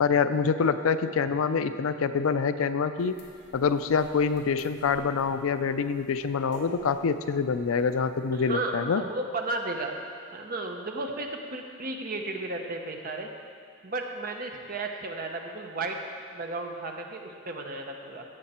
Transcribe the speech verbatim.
पर यार मुझे तो लगता है कि कैनवा में इतना कैपेबल है कैनवा की, अगर उससे आप कोई इनविटेशन कार्ड बनाओगे या वेडिंग इनविटेशन बनाओगे तो काफी अच्छे से बन जाएगा, जहां तक मुझे लगता है हाँ ना। तो वो बना देगा है ना। देखो उसमें तो प्री क्रिएटेड भी रहते हैं कई सारे, बट मैंने स्क्रैच से बनाया था, बिल्कुल व्हाइट बैकग्राउंड उठा करके उस पे बनाया था पूरा।